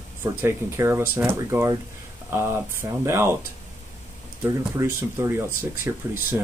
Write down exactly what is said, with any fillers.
for taking care of us in that regard. Uh, found out they're going to produce some thirty oh six here pretty soon.